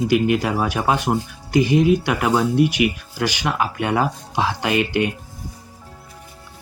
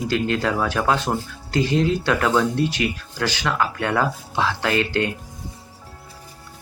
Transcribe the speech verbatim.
दिंडी दरवाजापासून तिहेरी तटबंदीची रचना आपल्याला पाहता येते.